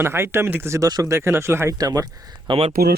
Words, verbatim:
মানে হাইটটা আমি দেখতেছি দর্শক, দেখেন আসলে হাইটটা আমার আমার পুরো